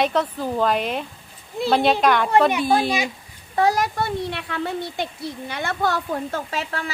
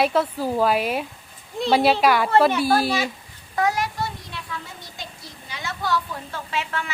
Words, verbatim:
ก็สวยบรรยากาศก็ดีตอนแรกต้นนี้นะคะไม่มีแต่กิ่งนะแล้วพอฝนตกไปประมาณ